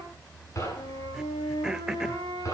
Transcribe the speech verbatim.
(no speech)